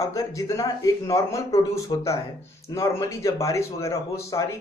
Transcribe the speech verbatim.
अगर जितना एक नॉर्मल प्रोड्यूस होता है, नॉर्मली जब बारिश वगैरह हो सारी